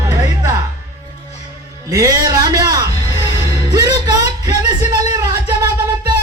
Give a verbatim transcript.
ರೈತ ಲೇ ರಾಮ್ಯ ತಿರುಗ ಕನಸಿನಲ್ಲಿ ರಾಜ್ಯನಾದನಂತೆ